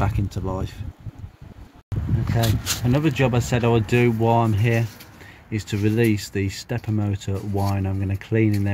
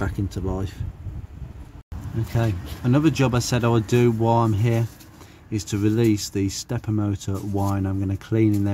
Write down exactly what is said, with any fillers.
back into life. Okay, another job I said I would do while I'm here is to release the stepper motor wine. I'm going to clean in there